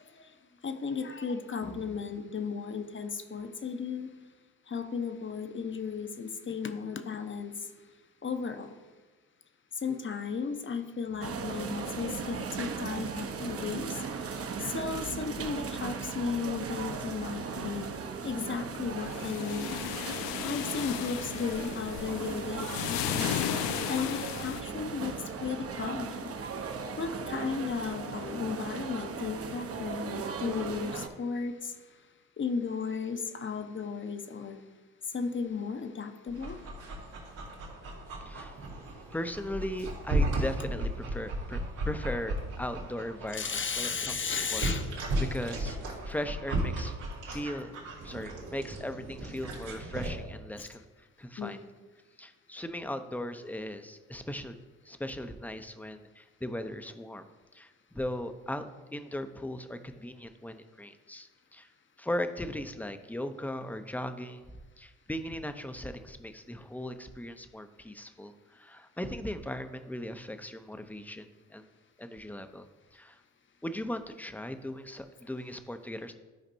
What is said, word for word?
I think it could complement the more intense sports I do, helping avoid injuries and stay more balanced overall. Sometimes I feel like my muscles get too tight after games, so something that helps me mobility might be exactly what I need. I've seen groups doing outdoor yoga and it actually looks pretty calm. What kind of uh, environment do you prefer doing your sports? Indoors, outdoors, or something more adaptable? Personally, I definitely prefer pre- prefer outdoor environments when it comes to sports because fresh air makes feel sorry makes everything feel more refreshing and less con- confined. Swimming outdoors is especially especially nice when the weather is warm, though out indoor pools are convenient when it rains. For activities like yoga or jogging, being in natural settings makes the whole experience more peaceful. I think the environment really affects your motivation and energy level. Would you want to try doing so, doing a sport together?